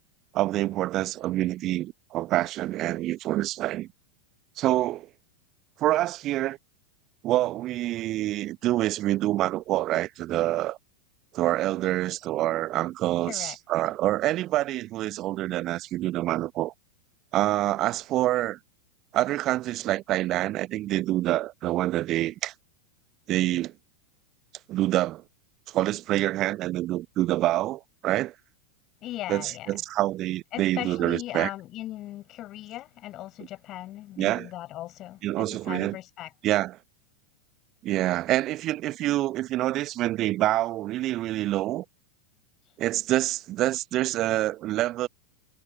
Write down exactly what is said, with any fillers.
of the importance of unity, compassion, and mutual respect. So for us here, what we do is we do manupo, right, to the to our elders, to our uncles, Correct. uh, or anybody who is older than us. We do the manupo. Uh, as for other countries like Thailand, I think they do the the one that they they do the call this prayer hand and then do, do the bow, right? Yeah, That's yeah. that's how they they do the Especially respect. um in Korea and also Japan, they Yeah, do that also and also out of Korean. respect. Yeah, yeah. And if you if you if you notice when they bow really really low, it's this this there's a level.